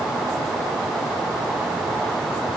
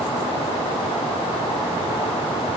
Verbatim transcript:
(no speech)